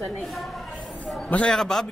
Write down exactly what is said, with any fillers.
Masaya ka ba?